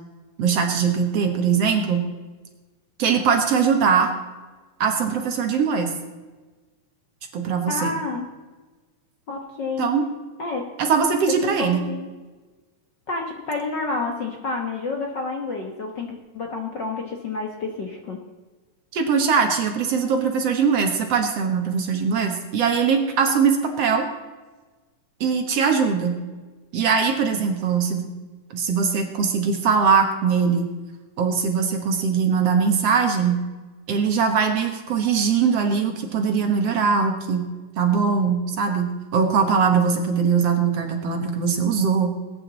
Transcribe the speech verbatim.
no chat G P T, por exemplo, que ele pode te ajudar a ser um professor de inglês. Tipo, pra você. Ah, ok. Então, é, é só você pedir pra ele. Tá, tipo, pede normal, assim, tipo, ah, me ajuda a falar inglês. Ou tem que botar um prompt, assim, mais específico. Tipo, chat, eu preciso do professor de inglês. Você pode ser o meu professor de inglês? E aí ele assume esse papel e te ajuda. E aí, por exemplo, se, se você conseguir falar com ele, ou se você conseguir mandar mensagem, ele já vai meio que corrigindo ali o que poderia melhorar, o que tá bom, sabe? Ou qual palavra você poderia usar no lugar da palavra que você usou.